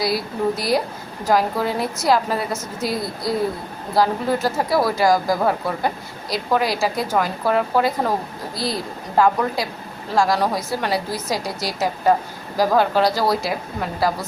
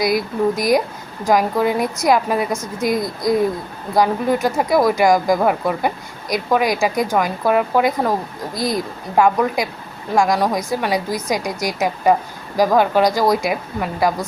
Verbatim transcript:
এই গ্লু দিয়ে জয়েন করে নিচ্ছি। আপনাদের কাছে যদি গান গ্লু এটা থাকে ওইটা ব্যবহার করবেন। এরপরে এটাকে জয়েন করার পরে এখানে ই ডাবল ট্যাপ লাগানো হয়েছে, মানে দুই সাইডে যে ট্যাপটা ব্যবহার করা যায় ওই ট্যাপ, মানে ডাবল